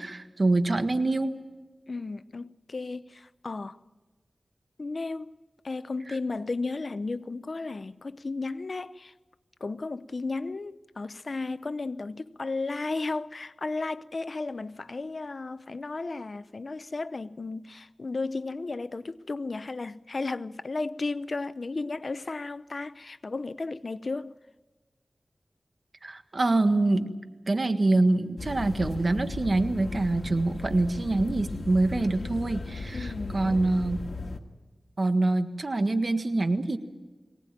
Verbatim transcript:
rồi chọn menu. Ừm, ô kê. Ờ, nếu ê, công ty mình tôi nhớ là hình như cũng có là có chi nhánh đấy, cũng có một chi nhánh ở xa, có nên tổ chức online hông? Online ê, hay là mình phải, ơ, phải nói là phải nói sếp là, ừm, đưa chi nhánh về đây tổ chức chung nhỉ? Hay là hay là mình phải livestream cho những chi nhánh ở xa hông ta? Bạn có nghĩ tới việc này chưa? Ờm, cái này thì, ừm, chắc là, kiểu, giám đốc chi nhánh với cả trưởng bộ phận ở chi nhánh thì s mới về được thôi. Ừm, ừm. Còn, ờ, còn, ờ, chắc là nhân viên chi nhánh thì